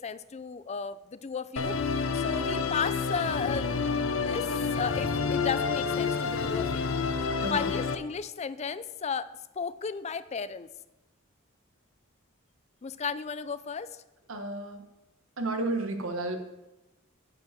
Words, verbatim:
sense to uh, the two of you. So we'll pass uh, this uh, if it doesn't make sense to the two of you. Funniest English sentence uh, spoken by parents. Muskan, you want to go first? Uh, I'm not able to recall. I'll